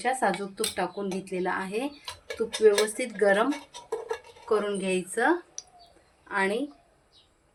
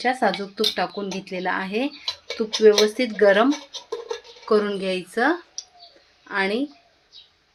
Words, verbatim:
साजूक तूप टाकून घेतलेलं आहे। तूप व्यवस्थित गरम करून घ्यायचं आणि